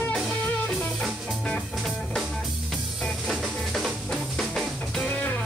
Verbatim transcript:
(no speech)